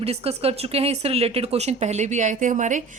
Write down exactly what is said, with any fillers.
Discuss कर चुके हैं। इससे रिलेटेड क्वेश्चन पहले भी आए थे हमारे।